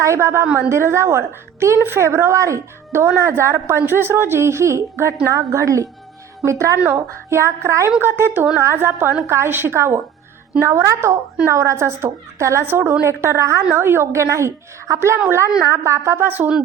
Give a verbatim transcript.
साईबाबा मंदिराजवळ तीन फेब्रुवारी दोन हजार पंचवीस रोजी ही घटना घडली। मित्रांनो, या क्राईम कथेतून आज आपण काय शिकावं? नवरा तो नवराच असतो, त्याला सोडून एकटं राहणं योग्य नाही। आपल्या मुलांना बापापासून